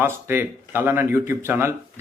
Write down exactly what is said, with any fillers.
Fast Trade Thallanan YouTube channel.